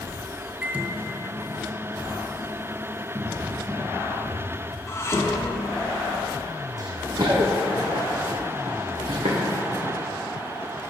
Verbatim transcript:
(no speech)